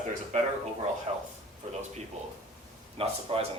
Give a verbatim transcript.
There's a better overall health for those people, not surprisingly.